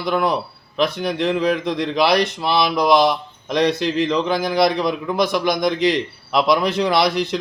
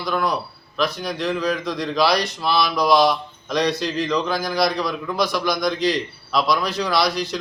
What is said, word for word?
ప్రశ్న దేవుని వేడుతూ దీర్ఘాయుష్మాన్ భవ. అలాగే శ్రీ వి లోకరంజన్ గారికి వారి కుటుంబ సభ్యులందరికీ ఆ పరమశివుని ఆశీస్సులు